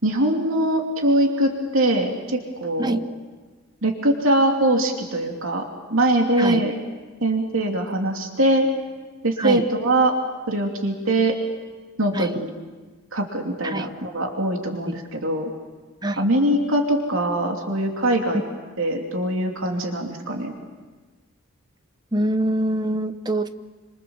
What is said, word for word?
日本の教育って結構はい。レクチャー方式というか、前はい。で先生が話して、で、生徒はい。はそれを聞いてノーはい。トに書くみたいはい。なのが多いと思うんですけど、アはい。メリカとかそういう海外ってどういう感じなんですかね。うーんと、